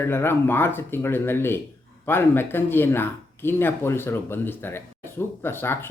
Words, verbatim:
ಎರಡರ ಮಾರ್ಚ್ ತಿಂಗಳಿನಲ್ಲಿ ಪಾಲ್ ಮೆಕೆಂಜಿಯನ್ನು ಕೀನ್ಯಾ ಪೊಲೀಸರು ಬಂಧಿಸ್ತಾರೆ. ಸೂಕ್ತ ಸಾಕ್ಷ್ಯ